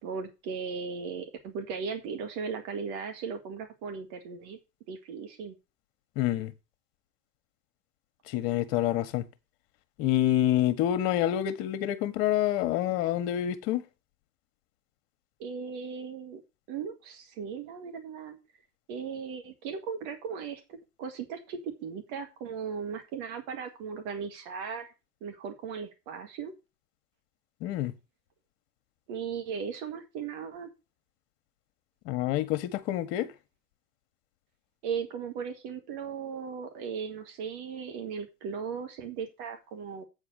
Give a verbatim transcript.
porque, porque ahí al tiro se ve la calidad si lo compras por internet, difícil. Mm, sí, tenéis toda la razón. ¿Y tú no hay algo que te le quieres comprar a, a, a donde vivís tú? Eh, no sé, la verdad. Eh, quiero comprar como estas cositas chiquititas, como más que nada para como organizar mejor como el espacio. Mm, Y eso más que nada. hay cositas como qué. Eh, como por ejemplo, eh, no sé, en el closet de estas como